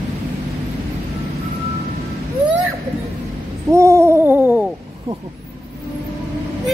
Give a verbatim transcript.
Oh!